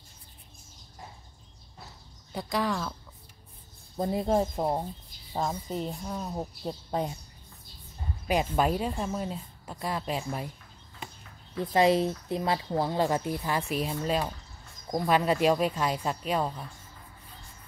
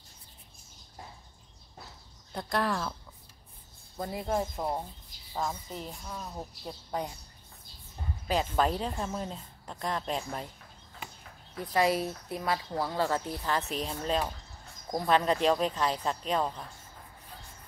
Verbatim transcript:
ตะกร้าวันนี้ก็สองสามสี่ห้าหกเจ็ดแปดแปดใบด้วยค่ะมือเนี่ยตะกร้าแปดใบตีใส่ตีมัดห่วงแล้วก็ตีทาสีให้มันแล้วคุมพันกระเจียวไปขายสักแก้วค่ะ